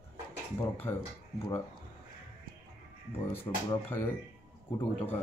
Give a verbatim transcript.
borok phai bura boyosko bura phaioi kutung toka.